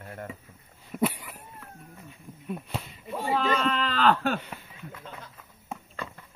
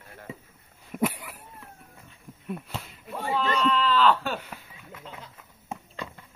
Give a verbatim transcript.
Wow!